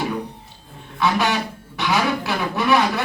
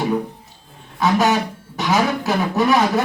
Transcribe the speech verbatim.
ছিল। আমরা ভারত কেন কোনো আগ্রহ